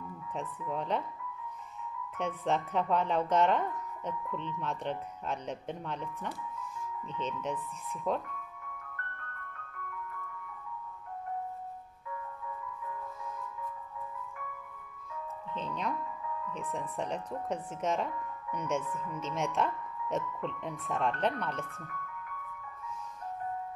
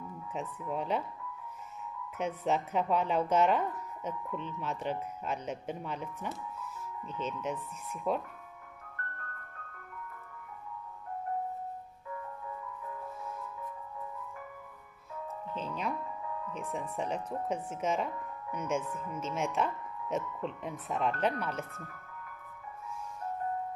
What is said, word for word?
ከዚህ በኋላ ከዛ ከኋላው ጋራ እኩል ማድረግ አለብን ማለት ነው ይሄ እንደዚህ ሲሆን ይሄኛው ይሄ ሰንሰለቱ ከዚህ ጋራ እንደዚህ እንዲመጣ እኩል እንሰራለን ማለት ነው